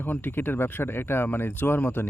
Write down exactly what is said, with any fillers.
এখন টিকিটের ব্যবসাটা একটা মানে জোয়ার মতো